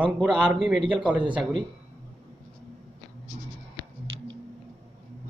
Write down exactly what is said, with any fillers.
Rangpur army medical college আশাগুড়ি।